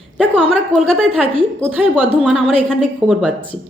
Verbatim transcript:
দেখো আমরা কলকাতায় থাকি, কোথায় বর্ধমান আমরা এখান থেকে খবর পাচ্ছি।